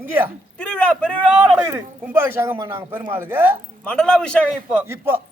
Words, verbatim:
இங்கயா திருவிழா பெருவிழா நடக்குது. கும்பாபிஷேகம் பண்ணாங்க பெருமாளுக்கு. மண்டலாபிஷேகம் இப்போ இப்போ